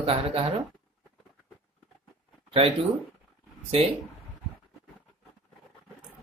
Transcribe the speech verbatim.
କାହାର କାହାର try to say